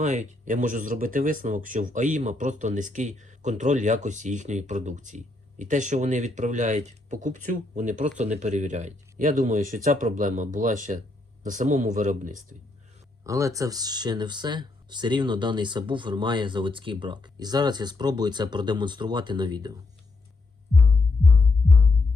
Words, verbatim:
мають, я можу зробити висновок, що в АІМа просто низький контроль якості їхньої продукції. І те, що вони відправляють покупцю, вони просто не перевіряють. Я думаю, що ця проблема була ще на самому виробництві. Але це ще не все. Все рівно даний сабвуфер має заводський брак. І зараз я спробую це продемонструвати на відео.